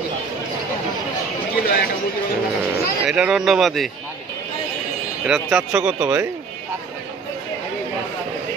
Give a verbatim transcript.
এটা নর না মাদি? এটা চারশো কত ভাই?